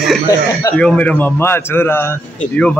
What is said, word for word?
यो मेरो मम्मा छोरा यो